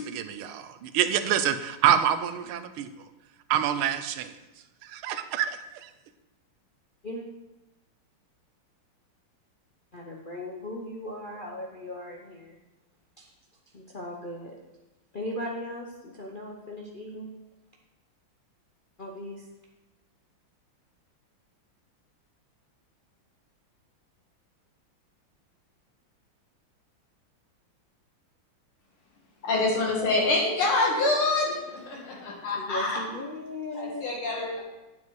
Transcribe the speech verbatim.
Forgive me, y'all. Yeah, yeah, listen, I'm, I'm one of the kind of people. I'm on last chance. You gotta bring who you are, however you are in here. It's all good. Anybody else until Noah finish eating? All these. I just want to say, ain't God good? I see I got it.